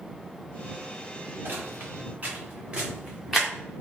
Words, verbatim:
(no speech)